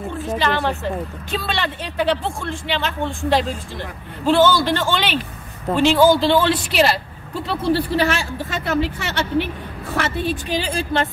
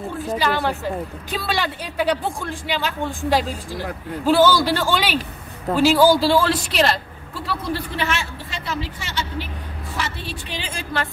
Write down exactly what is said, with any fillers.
Qurilishlar hammasi. Kim biladi ertaga bu qurilishni ham ahvoli shunday bo'lishini. Buni oldini oling. Buning oldini olish kerak. Ko'pa kunduz kuni hakamlik hayotining xati hech qayerga o'tmas.